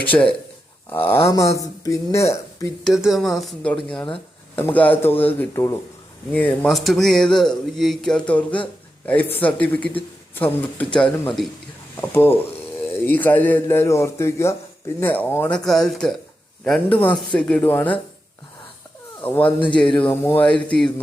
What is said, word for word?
പക്ഷേ ആ മാസം പിന്നെ പിറ്റത്തെ മാസം തുടങ്ങിയാണ് നമുക്ക് ആ തുക കിട്ടുള്ളൂ. ഇനി മസ്റ്ററിങ് ചെയ്ത് വിജയിക്കാത്തവർക്ക് ലൈഫ് സർട്ടിഫിക്കറ്റ് സമർപ്പിച്ചാലും മതി. അപ്പോൾ ഈ കാര്യം എല്ലാവരും ഓർത്ത് വയ്ക്കുക. പിന്നെ ഓണക്കാലത്ത് രണ്ട് മാസത്തെ ഗഡുവാണ് വന്നു ചേരുക. മൂവായിരത്തി ഇരുന്നൂറ്